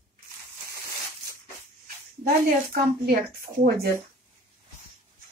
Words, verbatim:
Далее в комплект входит